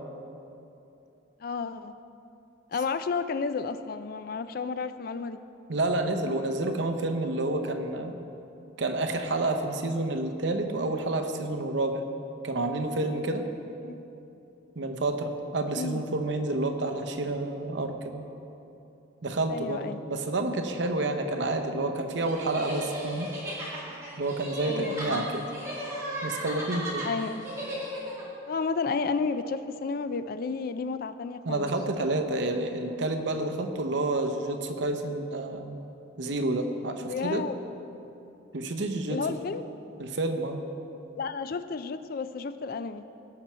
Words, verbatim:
اه انا ما اعرفش ان هو كان نزل اصلا، ما اعرفش، اول مره اعرف المعلومه دي. لا لا نزل، ونزلوا كمان فيلم اللي هو كان كان آخر حلقة في السيزون الثالث وأول حلقة في السيزون الرابع، كانوا عاملينه فيلم كده مم. من فترة قبل سيزون فور ما ينزل، اللي هو بتاع العشيرة أرك كده. دخلته ايوه برضه، ايوه. بس ده ما كانش حلو يعني، كان عادي، اللي هو كان فيه أول حلقة بس، فاهم؟ اللي هو كان زي تجميع كده، بس كان لطيف. ايوه. اه عامة اي انمي بيتشاف في السينما بيبقى ليه ليه متعة تانية أنا دخلت خالص. ثلاثة يعني، التالت بقى اللي دخلته اللي هو جوجوتسو كايسن آه، زيرو ده، شفتيه ده؟ بجد؟ أنت مش شفتيش اللي هو جوجوتسو؟ الفيلم؟ الفيلم اه. لا انا شفت الجوتسو بس شفت الانمي.